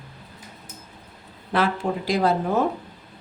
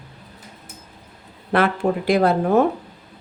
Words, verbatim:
Not போட்டுகிட்டே வரணும்.